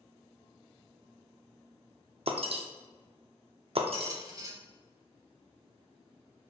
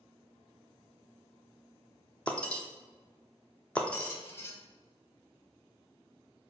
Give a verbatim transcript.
(no speech)